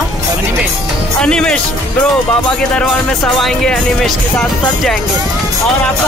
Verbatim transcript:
Animesh Animesh bro, बाबा के दरबार में सब आएंगे, अनिमेश के साथ सब जाएंगे। और आपका